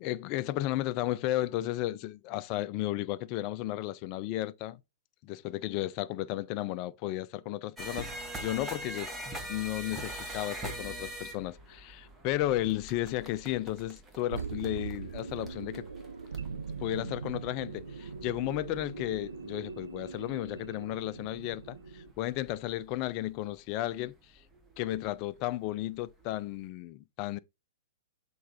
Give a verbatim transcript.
eh, esta persona me trataba muy feo, entonces eh, se- hasta me obligó a que tuviéramos una relación abierta. Después de que yo estaba completamente enamorado, podía estar con otras personas. Yo no, porque yo no necesitaba estar con otras personas. Pero él sí decía que sí, entonces tuve la, le di hasta la opción de que pudiera estar con otra gente. Llegó un momento en el que yo dije, pues voy a hacer lo mismo, ya que tenemos una relación abierta, voy a intentar salir con alguien y conocí a alguien que me trató tan bonito, tan, tan